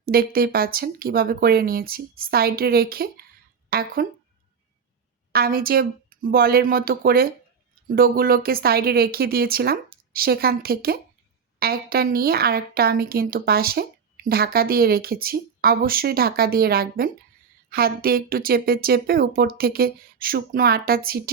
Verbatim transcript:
দেখতেই পাচ্ছেন কিভাবে করে নিয়েছি। সাইডে রেখে এখন আমি যে বলের মতো করে ডোগুলোকে সাইডে রেখে দিয়েছিলাম সেখান থেকে একটা নিয়ে আর একটা আমি কিন্তু পাশে ঢাকা দিয়ে রেখেছি। অবশ্যই ঢাকা দিয়ে রাখবেন। হাত দিয়ে একটু চেপে চেপে উপর থেকে শুকনো আটা ছিটিয়ে